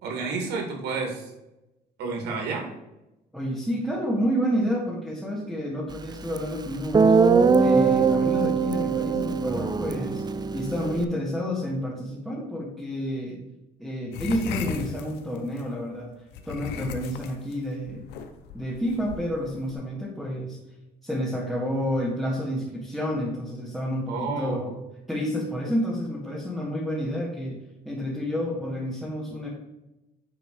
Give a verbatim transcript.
organizo y tú puedes organizar allá. Oye, sí, claro, muy buena idea, porque sabes que el otro día estuve hablando con unos, eh, amigos de aquí de mi país en Ecuador, pues, y estaban muy interesados en participar porque eh, ellos quieren organizar un torneo, la verdad, torneo que organizan aquí de, de FIFA, pero lastimosamente, pues, se les acabó el plazo de inscripción, entonces estaban un Oh, poquito tristes por eso, entonces me parece una muy buena idea que entre tú y yo organizamos una